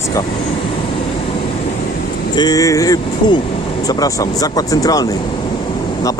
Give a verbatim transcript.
Yy, pu, przepraszam, zakład centralny. Naprawdę.